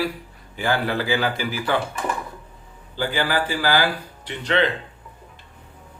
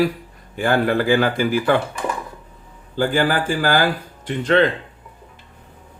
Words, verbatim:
Ayan, lalagay natin dito. Lagyan natin ng ginger.